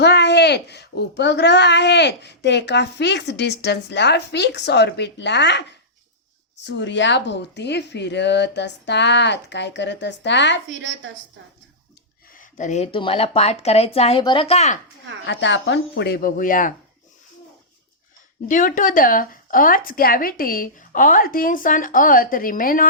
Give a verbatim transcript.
आहेत उपग्रह आहेत ते एका फिक्स डिस्टन्सला फिक्स ऑर्बिटला सूर्याभोवती फिरत असतात. काय करत असतात? फिरत असतात. तर हे तुम्हाला पाठ करायचं आहे बरं का. आता आपण पुढे बघूया. Due to the अर्थ's gravity all things on earth remain on